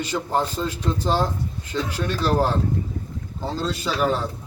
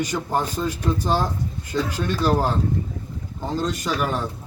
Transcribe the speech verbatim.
एकोणीसशे पासष्टचा शैक्षणिक अहवाल काँग्रेसच्या काळात